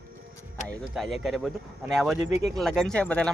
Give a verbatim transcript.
હા એ તો ચાલ્યા કરે બધું. અને આ બાજુ બી કંઈક લગન છે બધા